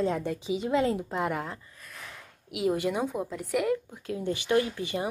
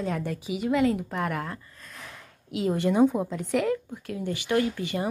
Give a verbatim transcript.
Olha, daqui de Belém do Pará. E hoje eu não vou aparecer porque eu ainda estou de pijama.